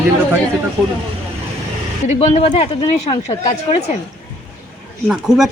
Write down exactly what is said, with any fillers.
Agenda থাকে সেটা করুন। সুদীপ বন্দ্যোপাধ্যায় এতদিনের সাংসদ, কাজ করেছেন? না, খুব